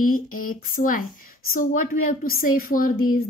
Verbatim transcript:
x y. So what we have to say for this?